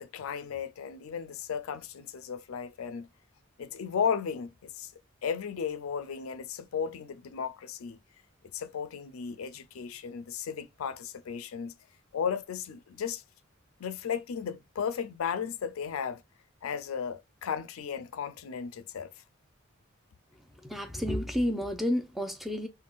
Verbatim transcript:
the climate and even the circumstances of life, and it's evolving. It's every day evolving, and it's supporting the democracy, it's supporting the education, the civic participations, all of this, l- just reflecting the perfect balance that they have as a country and continent itself. Absolutely, modern Australia